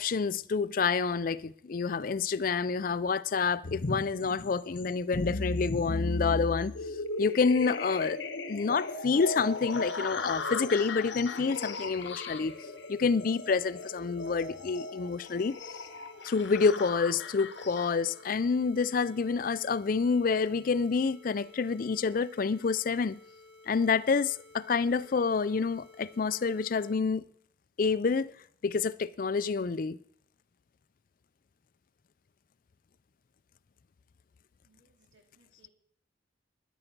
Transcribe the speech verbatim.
options to try on. Like you, you have Instagram, you have WhatsApp. If one is not working, then you can definitely go on the other one. You can uh, not feel something like, you know, uh, physically, but you can feel something emotionally. You can be present for somebody e- emotionally through video calls, through calls, and this has given us a wing where we can be connected with each other twenty-four seven. And that is a kind of uh, you know, atmosphere which has been able because of technology only.